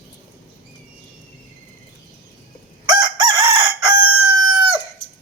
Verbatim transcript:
(no speech)